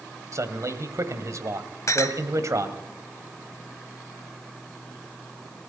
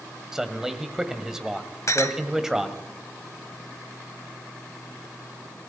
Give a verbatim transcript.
Suddenly he quickened his walk, broke into a trot.